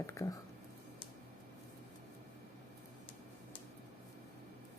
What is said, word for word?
п'ятках.